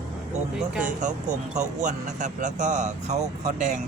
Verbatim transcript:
กลมก็คือเขากลมเขาอ้วนนะครับแล้วก็เขาเขาแดง